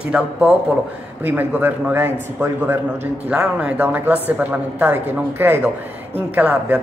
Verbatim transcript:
dal popolo, prima il governo Renzi, poi il governo Gentiloni, da una classe parlamentare che non credo in Calabria